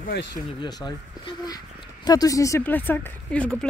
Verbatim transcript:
Weź się, nie wieszaj. Dobra. Tatuś niesie plecak, już go plecak.